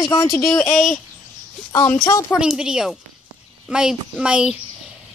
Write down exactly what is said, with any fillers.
is going to do a um teleporting video. My my